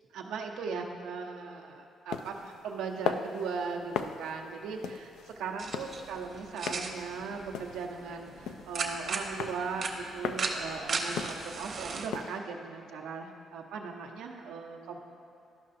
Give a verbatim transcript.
Apa itu ya, eee, apa, pembelajaran kedua gitu kan. Jadi sekarang tuh kalau misalnya bekerja dengan, eee, orang tua gitu, eee, online maupun offline, udah nggak kaget dengan cara, apa namanya, eee, kom